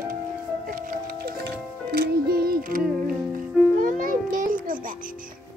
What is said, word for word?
My daddy girl. Mama, daddy go back.